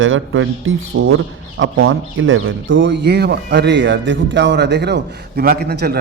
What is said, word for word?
जाएगा twenty four upon eleven. तो ये अरे यार देखो क्या हो रहा है, देख रहे हो दिमाग कितना चल रहा है।